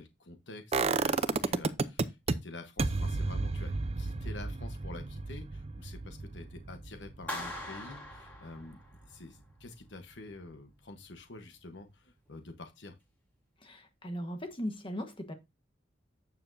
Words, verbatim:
Le contexte, tu as quitté la France, enfin, c'est vraiment tu as quitté la France pour la quitter, ou c'est parce que tu as été attiré par un autre pays? euh, c'est, Qu'est-ce qui t'a fait euh, prendre ce choix justement euh, de partir? Alors en fait, initialement, c'était pas